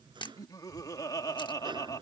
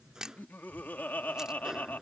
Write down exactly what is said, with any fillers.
(no speech)